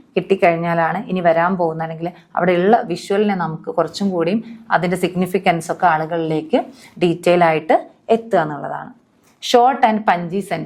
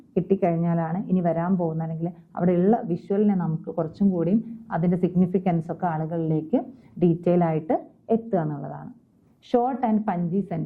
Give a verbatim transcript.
കിട്ടിക്കഴിഞ്ഞാലാണ് ഇനി വരാൻ പോകുന്ന അല്ലെങ്കിൽ അവിടെയുള്ള വിഷ്വലിനെ നമുക്ക് കുറച്ചും കൂടിയും അതിൻ്റെ സിഗ്നിഫിക്കൻസ് ഒക്കെ ആളുകളിലേക്ക് ഡീറ്റെയിൽ ആയിട്ട് എത്തുക എന്നുള്ളതാണ്. Short and punchy sentence